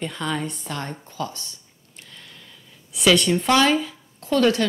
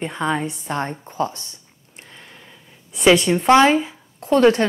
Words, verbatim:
behind side cross. Section five, quarter turn